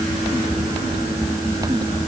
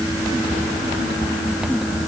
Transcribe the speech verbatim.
(no speech)